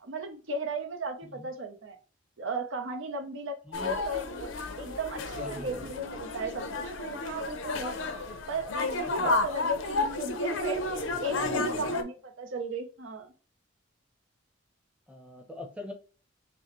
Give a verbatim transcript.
मतलब गहराई में जाके पता चलता है। अ, कहानी लंबी लगती है पर एकदम अच्छे से देखने को मिलता है सब कुछ, तो वहाँ उसको बहुत पसंद है। पर ये मुझे ऐसा लगे कि सुन के मुझे एक मूवी की कहानी पता चल गई। हाँ। अ, तो अक्सर